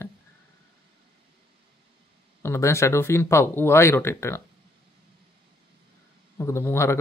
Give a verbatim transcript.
ඔන්න දැන් ෂැඩෝ ෆීන් පව් ඌ ආයි රොටේට් වෙනවා. මොකද මූ හරක